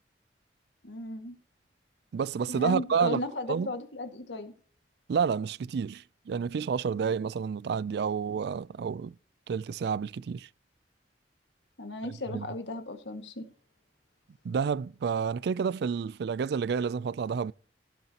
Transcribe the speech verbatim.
امم. بس بس دهب يعني بقى انا بتقعدوا نفق ده بفضل. بتقعدوا فيه قد ايه طيب؟ لا لا مش كتير يعني، مفيش عشر دقايق مثلا وتعدي، او او تلت ساعة بالكتير. انا نفسي اروح قوي دهب او شرم الشيخ. دهب آه، انا كده كده في ال... في الاجازة اللي جاية لازم هطلع دهب.